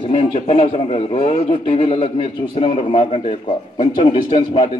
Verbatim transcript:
నేను చెప్పనవసరం లేదు, రోజు టీవీలలో మీరు చూస్తూనే ఉన్నారు మాకంటే ఎక్కువ. కొంచెం డిస్టెన్స్ పాటించి